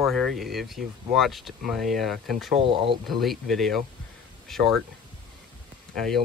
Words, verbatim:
Here, if you've watched my uh, Control Alt Delete video, short, uh, you'll